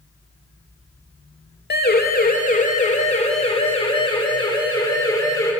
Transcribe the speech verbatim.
(no speech)